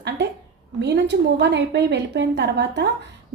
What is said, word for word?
అంటే మీ నుంచి move on అయిపోయి వెళ్ళిపోయిన తర్వాత